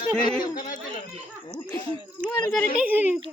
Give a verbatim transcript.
मला जरा टेन्शन येतं.